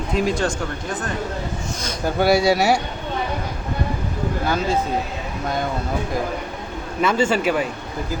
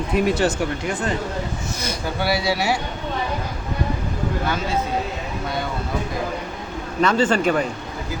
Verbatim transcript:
থিমই choice করবেন, ঠিক আছে? তারপরে এই যে নাম দিছি, ওকে নাম দিয়েছেন কে ভাই?